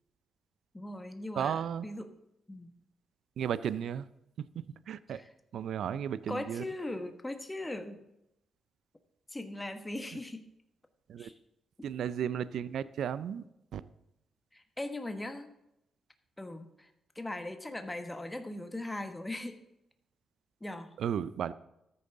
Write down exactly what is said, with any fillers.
Đúng rồi, nhưng mà Có ví dụ ừ. nghe bà Trình chưa? Mọi người hỏi nghe bà Trình Có chưa? chứ, có chứ. Trình là gì? Trình là gì mà là chuyện hai chấm? Ê nhưng mà nhá, ừ, cái bài đấy chắc là bài giỏi nhất của Hiếu thứ hai rồi. Nhở? Ừ, bà